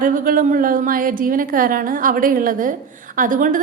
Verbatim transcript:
അറിവുകളുമുള്ളതുമായ ജീവനക്കാരാണ് അവിടെയുള്ളത്. അതുകൊണ്ട്